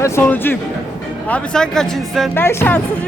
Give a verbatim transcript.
Ben sonuncuyum. Abi sen kaçıncısın? Ben şanslıyım.